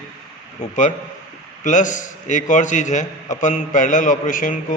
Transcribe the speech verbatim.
ऊपर। प्लस एक और चीज़ है, अपन पैरेलल ऑपरेशन को